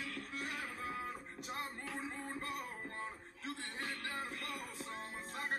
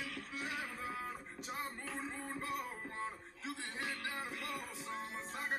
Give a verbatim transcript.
You can hit down the phone, so